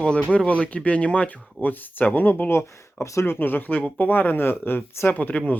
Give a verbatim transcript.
Вирвали кібені мать, ось це. Воно було абсолютно жахливо поварене. Це потрібно